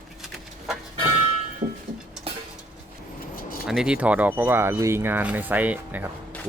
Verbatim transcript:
อันนี้ที่ถอดออกเพราะว่าลุยงานในไซต์นะครับ